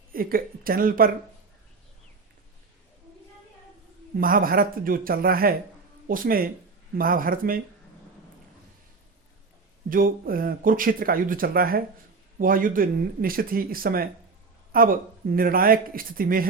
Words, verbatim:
एक चैनल पर महाभारत जो चल रहा है उसमें महाभारत में जो कुरुक्षेत्र का युद्ध चल रहा है वह युद्ध निश्चित ही इस समय अब निर्णायक स्थिति में है।